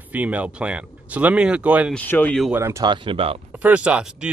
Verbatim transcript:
female plant. So let me go ahead and show you what I'm talking about. First off, do you